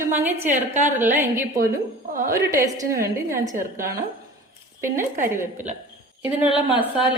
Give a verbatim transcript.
മാങ്ങ ചേർക്കാറില്ല, എങ്കിൽ പോലും ഒരു ടേസ്റ്റിന് വേണ്ടി ഞാൻ ചേർക്കുകയാണ്. പിന്നെ കരിവേപ്പില. ഇതിനുള്ള മസാല